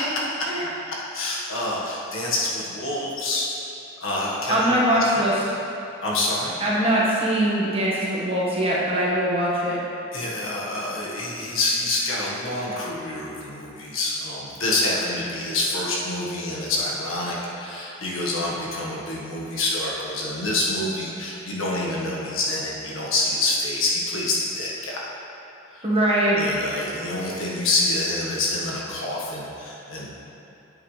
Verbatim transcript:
Uh, Dances with Wolves. Uh, I'm Cal- gonna watch those. I'm sorry. I've not seen Dances with Wolves yet, but I will watch it. Yeah, uh, he, he's he's got a long career of movies. Um, this happened to be his first movie, and it's ironic. He goes on to become a big movie star. Because in this movie, you don't even know he's in it. You don't see his face. He plays the dead guy. And Right. uh, the only thing you see of him is him in a coffin. And